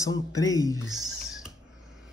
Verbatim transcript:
São três.